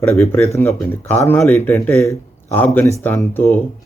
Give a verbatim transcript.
ఇక్కడ విపరీతంగా పోయింది. కారణాలు ఏంటంటే ఆఫ్ఘనిస్తాన్తో